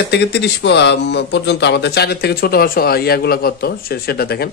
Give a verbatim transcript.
থেকে তিরিশ পর্যন্ত আমাদের চারের থেকে ছোট হওয়ার ইয়াগুলা কত সেটা দেখেন।